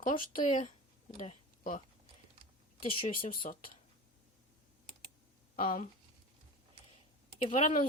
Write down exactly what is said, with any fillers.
коштує де? О, тисячу вісімсот. А. І пора нам